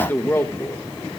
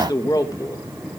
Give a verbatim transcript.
the whirlpool.